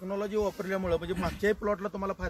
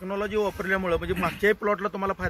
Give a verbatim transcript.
technology वापरल्यामुळे म्हणजे मागच्याही प्लॉटला तुम्हाला फायदा